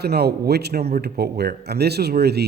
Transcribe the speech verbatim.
to know which number to put where, and this is where the